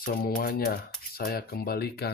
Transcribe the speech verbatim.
semuanya saya kembalikan.